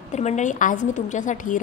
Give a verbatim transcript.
तर मंडळी आज मी तुमच्यासाठी